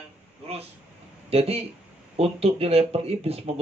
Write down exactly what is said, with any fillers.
Lurus. Jadi untuk di level iblis